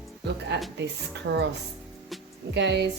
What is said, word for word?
Look at this crust. Guys,